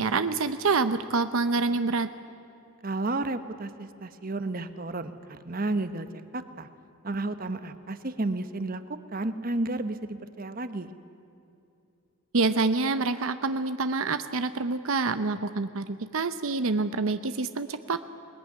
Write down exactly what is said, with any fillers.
Siaran bisa dicabut kalau pelanggarannya berat. Kalau reputasi stasiun udah turun karena gagal cek fakta, langkah utama apa sih yang biasanya dilakukan agar bisa dipercaya lagi? Biasanya mereka akan meminta maaf secara terbuka, melakukan klarifikasi, dan memperbaiki sistem cek fakta.